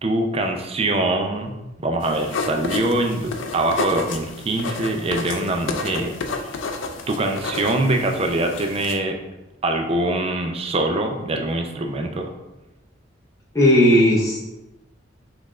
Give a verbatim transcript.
Tu canción, vamos a ver, salió en, abajo de dos mil quince, es de una mujer. ¿Tu canción de casualidad tiene algún solo de algún instrumento? Eh,